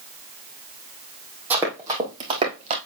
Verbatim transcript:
(no speech)